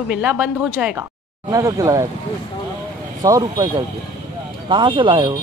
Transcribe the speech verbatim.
मिलना बंद हो जाएगा। कितना करके लगाए थे? सौ रुपए करके। कहाँ से लाए हो?